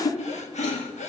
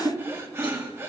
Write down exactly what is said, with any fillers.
(no speech)